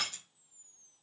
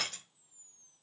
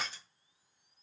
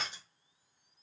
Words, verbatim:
(no speech)